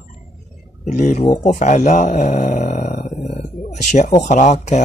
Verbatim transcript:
للوقوف على أشياء أخرى